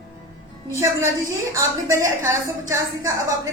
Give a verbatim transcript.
निशा गुलाटी जी, आपने पहले अठारह सौ पचास लिखा, अब आपने